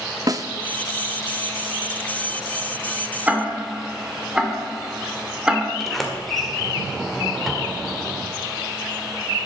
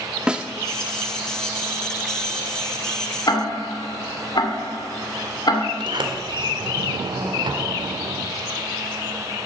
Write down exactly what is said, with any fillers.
(no speech)